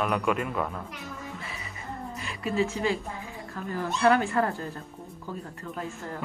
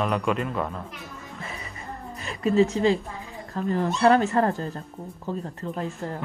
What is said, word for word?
날락거리는 거 아나? 근데 집에 가면 사람이 사라져요. 자꾸 거기가 들어가 있어요.